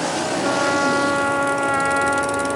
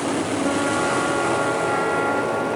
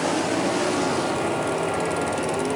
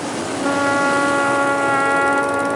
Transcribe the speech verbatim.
(no speech)